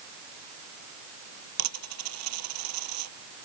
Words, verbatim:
(no speech)